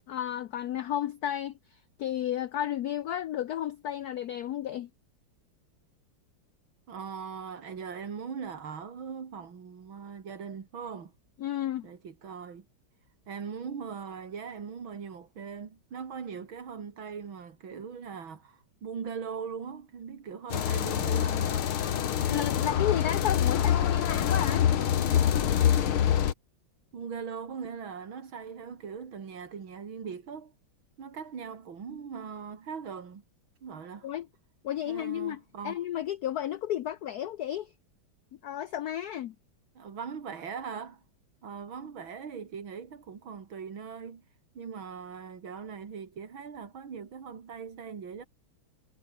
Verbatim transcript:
À, còn homestay chị coi review có được cái homestay nào đẹp đẹp không chị? Ờ, à, giờ em muốn là ở phòng ờ, gia đình phải không? Ừ. Để chị coi. Em muốn ờ, giá em muốn bao nhiêu một đêm? Nó có nhiều cái homestay mà kiểu là bungalow luôn á. Em biết kiểu homestay bungalow không? là, là cái gì đấy sao mỗi sao quen lạ quá à? Bungalow có nghĩa là nó xây theo kiểu từng nhà từng nhà riêng biệt á. Nó cách nhau cũng ờ, khá gần. Gọi là Ủa, ủa vậy ờ, hả? Nhưng mà ê, còn nhưng mà cái kiểu vậy nó có bị vắt vẻ không chị? Ờ sợ ma. vắng vẻ hả? Ờ, vắng vẻ thì chị nghĩ chắc cũng còn tùy nơi, nhưng mà dạo này thì chị thấy là có nhiều cái homestay xây vậy đó.